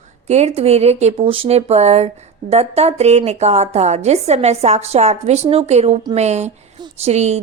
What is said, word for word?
कीर्तवीर्य के पूछने पर दत्तात्रेय ने कहा था, जिस समय साक्षात विष्णु के रूप में श्री